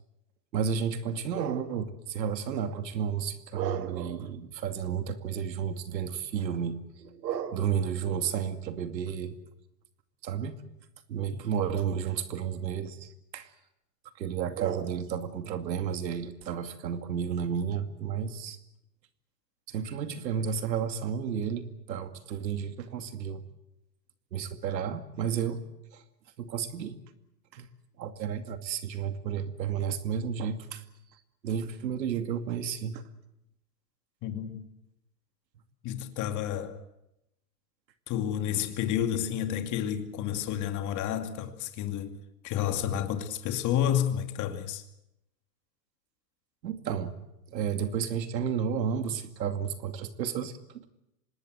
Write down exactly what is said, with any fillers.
Mas a gente continuou a se relacionar, continuamos ficando e fazendo muita coisa juntos, vendo filme, dormindo juntos, saindo pra beber, sabe? Meio que morando juntos por uns meses, porque ele, a casa dele tava com problemas e aí ele tava ficando comigo na minha, mas sempre mantivemos essa relação e ele, ao que tudo indica, conseguiu me superar, mas eu não consegui alterar em nada. Esse sentimento por ele permanece do mesmo jeito desde o primeiro dia que eu o conheci. Uhum. E tu tava, tu nesse período assim, até que ele começou a olhar namorado, tu tava conseguindo te relacionar com outras pessoas? Como é que tava isso? Então, é, depois que a gente terminou, ambos ficávamos com outras pessoas e tudo